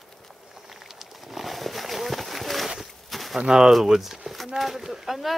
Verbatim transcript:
I'm not out of the woods. I'm not out of the, I'm not